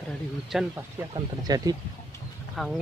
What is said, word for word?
terjadi hujan pasti akan terjadi angin.